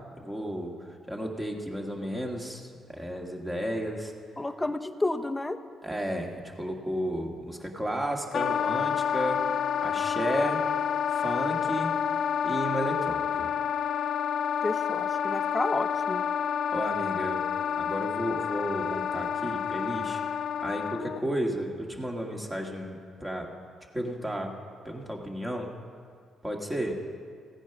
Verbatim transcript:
Eu vou, já anotei aqui mais ou menos é, as ideias. Colocamos de tudo, né? É, a gente colocou música clássica, romântica, axé, funk e uma eletrônica. Fechou, acho que vai ficar ótimo. Ó, amiga, agora eu vou, vou montar aqui playlist. Aí qualquer coisa, eu te mando uma mensagem pra te perguntar, perguntar a opinião. Pode ser?